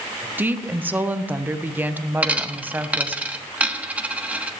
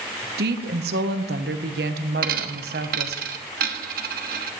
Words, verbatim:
Deep and sullen thunder began to mutter on the southwest